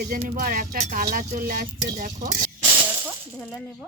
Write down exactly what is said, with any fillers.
ভেজে নিব। আর একটা কালা চলে আসছে, দেখো দেখো ঢেলে নিব।